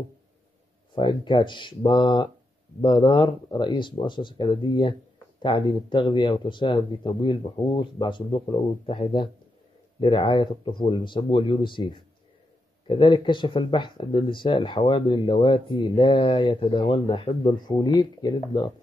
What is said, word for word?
فاين كاتش مانار رئيس مؤسسة كندية تعني بالتغذية وتساهم في تمويل بحوث مع صندوق الأمم المتحدة لرعاية الطفولة اللي بيسموه اليونيسيف. كذلك كشف البحث أن النساء الحوامل اللواتي لا يتناولن حمض الفوليك يلدن